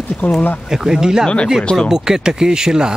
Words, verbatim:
Eccolo là, ecco, è di là, vedi con la bocchetta che esce là?